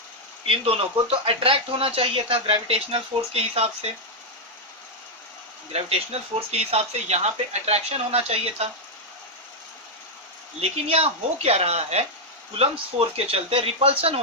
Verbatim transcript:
इन दोनों को, तो अट्रैक्ट होना चाहिए था ग्रेविटेशनल फोर्स के हिसाब से, ग्रेविटेशनल फोर्स के हिसाब से यहाँ पे अट्रैक्शन होना चाहिए था। लेकिन यहाँ हो क्या रहा है, कूलम्ब्स फोर्स के चलते रिपल्सन